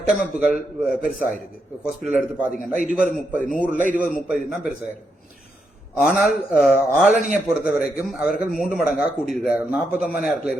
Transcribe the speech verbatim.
கட்டமைப்புகள் பெருசாயிருக்கு. ஹாஸ்பிட்டல் எடுத்து பாத்தீங்கன்னா இருபது முப்பது நூறுல இருபது முப்பது தான் பெருசாயிருக்கு. ஆனால் ஆளணியை பொறுத்த வரைக்கும் அவர்கள் மூன்று மடங்காக கூட்டியிருக்கிறார்கள். நாற்பத்தி ஒன்பது நேரத்தில்